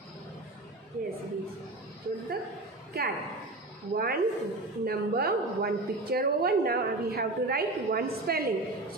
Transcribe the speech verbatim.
Yes, he chose the cat. One number, one picture over. Now we have to write one spelling.